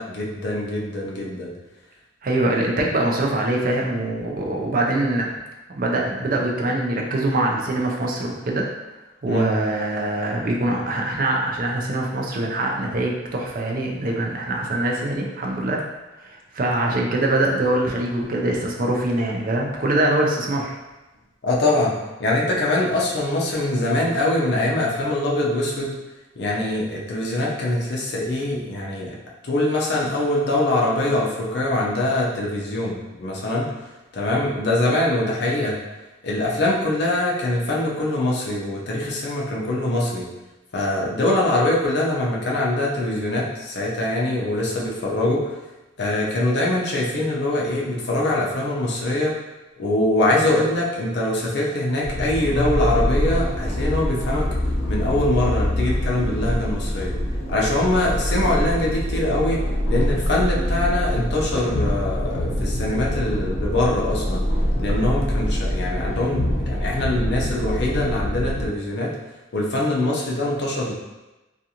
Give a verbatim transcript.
جدا جدا جدا. ايوه الانتاج بقى مصروف عليه فاهم، و- وبعدين بدأ بدأوا كمان يركزوا مع السينما في مصر وكده، مم. وبيكون احنا عشان احنا السينما في مصر بنحقق نتائج تحفة يعني، دايما احنا احسن ناس يعني الحمد لله. فعشان كده بدأ دول الخليج وكده يستثمروا فينا يعني، فاهم كل ده هو الاستثمار. اه طبعا، يعني انت كمان اصلا مصر من زمان قوي، من ايام افلام الابيض واسود. يعني التلفزيونات كانت لسه ايه يعني، تقول مثلا اول دولة عربية او افريقية وعندها تلفزيون مثلا. تمام، ده زمان وده حقيقة. الافلام كلها كان الفن كله مصري، وتاريخ السينما كان كله مصري. فالدول العربية كلها لما كان عندها تلفزيونات ساعتها يعني ولسه بيتفرجوا، آه، كانوا دايما شايفين اللي هو ايه، بيتفرجوا على الافلام المصرية. وعايز اقول لك انت لو سافرت هناك اي دولة عربية هتلاقي ان هو بيفهمك من اول مرة لما تيجي تتكلم باللهجة المصرية، عشان هما سمعوا اللهجة دي كتير قوي. لان الفن بتاعنا انتشر آه، في السينمات اللي بره اصلا، لانهم كانوا شا- يعني عندهم، يعني احنا الناس الوحيدة اللي عندنا التلفزيونات، والفن المصري ده انتشر